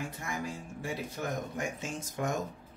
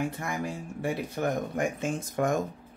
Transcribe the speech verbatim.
Timing, let it flow. Let things flow.